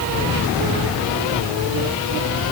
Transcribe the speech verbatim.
(no speech)